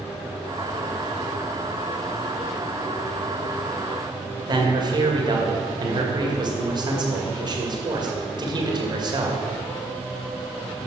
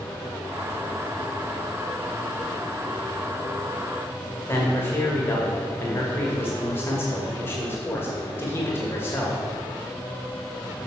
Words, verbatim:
Then her fear redoubled, and her grief was the more sensible because she was forced to keep it to herself.